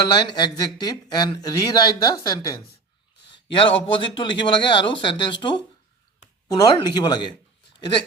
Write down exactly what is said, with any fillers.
underline adjective and rewrite the sentence. ইয়াৰ অপোজিটটো লিখিব লাগে আৰু সেন্টেন্সটো পুনৰ লিখিব লাগে। এতিয়া